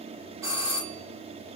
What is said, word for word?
(no speech)